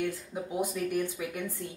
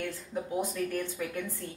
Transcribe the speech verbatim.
the post details vacancy